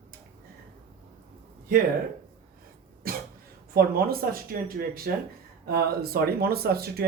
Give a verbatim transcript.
Here, for monosubstituent reaction, uh, sorry, monosubstituent